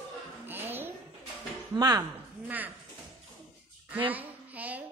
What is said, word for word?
A. Mom. Mom. I have